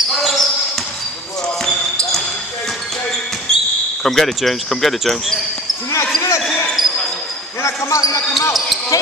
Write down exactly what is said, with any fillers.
Come get it, James. Come get it, James. Come out, come out. Come out, come out.